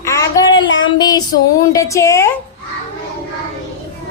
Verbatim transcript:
આગળ લાંબી સૂંઢ છે,